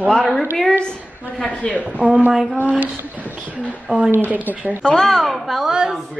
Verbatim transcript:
A lot of root beers? Look how cute. Oh my gosh, look how cute. Oh, I need to take a picture. Hello, fellas.